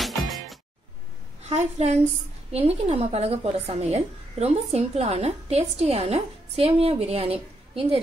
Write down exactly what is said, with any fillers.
Hi friends, இன்னைக்கு நம்ம பழக போற சமையல் ரொம்ப சிம்பிளான டேஸ்டியான சேமியா பிரியாணி. இந்த